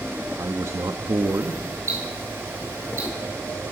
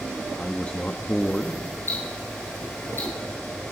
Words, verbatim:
I was not bored.